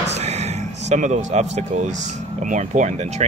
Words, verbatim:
Some of those obstacles are more important than training.